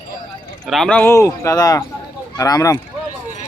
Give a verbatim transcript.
राम राम हो दादा, राम राम.